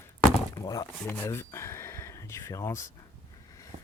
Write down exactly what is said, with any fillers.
Voilà, les neuves, la différence.